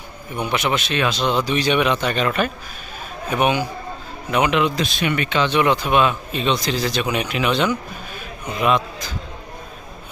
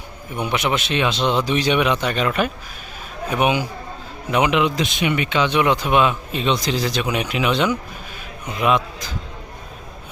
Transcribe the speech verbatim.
এবং পাশাপাশি আসা দুই যাবে রাত এগারোটায় এবং ডাউনটার উদ্দেশ্যে এমভি কাজল অথবা ইগল সিরিজের যে কোনো একটি নৌযান রাত